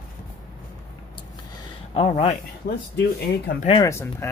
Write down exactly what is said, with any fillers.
Alright, let's do a comparison pack.